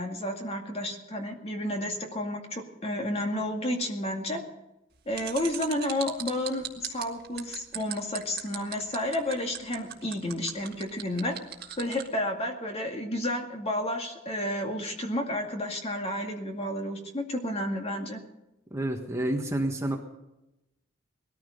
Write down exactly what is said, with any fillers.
Yani zaten arkadaşlıkta hani birbirine destek olmak çok e, önemli olduğu için bence. E, o yüzden hani o bağın sağlıklı olması açısından vesaire böyle işte hem iyi günde işte hem kötü günde böyle hep beraber böyle güzel bağlar e, oluşturmak, arkadaşlarla aile gibi bağlar oluşturmak çok önemli bence. Evet, e, insan insana